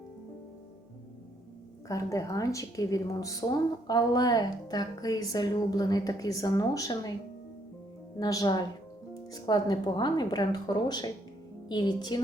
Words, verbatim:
Кардиганчики від Монсон, але такий залюблений, такий заношений. На жаль, склад непоганий, бренд хороший і відтінок